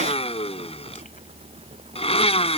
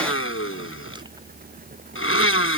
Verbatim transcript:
(no speech)